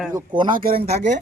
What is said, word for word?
কোনা কেরেং থাকে